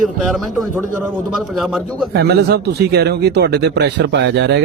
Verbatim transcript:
Retirement ਹੋਣੀ ਥੋੜੀ ਦੇਰ, ਉਸ ਤੋਂ ਬਾਅਦ ਪੰਜਾਬ ਮਰ ਜਾਊਗਾ। ਐਮਐਲਏ ਸਾਹਿਬ ਤੁਸੀਂ ਕਹਿ ਰਹੇ ਹੋ ਕਿ ਤੁਹਾਡੇ ਤੇ ਪ੍ਰੈਸ਼ਰ ਪਾਇਆ ਜਾ ਰਿਹਾ ਹੈ।